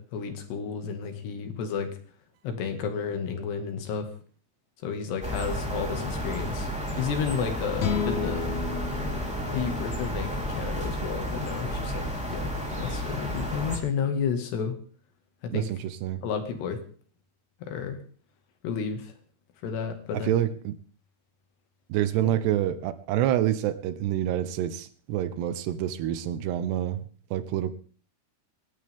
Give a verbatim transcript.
elite schools, and like he was like a bank governor in England and stuff. So he's like has all this experience. He's even like uh, been the he worked in Bank of Canada as well. But now he's just like yeah, that's what he's right now he is. So I think that's interesting. A lot of people are are relieved for that. But I feel like there's been like a I, I don't know, at least in the United States, like most of this recent drama, like political